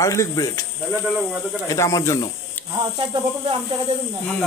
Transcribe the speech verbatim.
Garlic bread এটা আমার জন্য। হ্যাঁ, চারটা বোতলে আম টাকা দিয়ে দিন না।